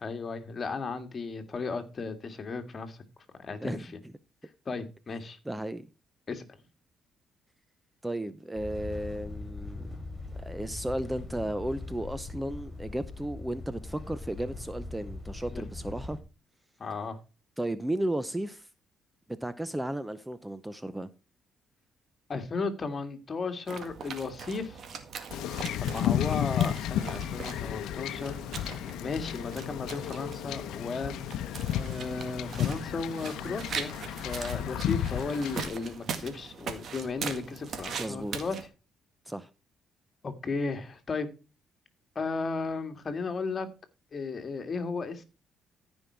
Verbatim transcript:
ايوه ايوه، لا انا عندي طريقة ت- تشككك في نفسك اعترف فيها. طيب ماشي. ده حقيقي. اسأل. طيب آم، السؤال ده انت قلته اصلا اجابته وانت بتفكر في اجابة سؤال تاني، انت شاطر لا. بصراحة. اه. طيب مين الوصيف بتاع كأس العالم ألفين وتمنتاشر بقى؟ ألفين وتمنتاشر الوصيف. طب ما هو ثانية ألفين وتمنتاشر. ماشي، ما ده كان ما بين فرنسا و آه، فرنسا وكرواتيا. فالوصيف هو ال- اللي ما كسبش، وبما ان اللي كسب فرنسا مظبوط. وكرواتيا. صح. اوكي طيب. آم خليني اقول لك ايه إيه- إيه هو اسم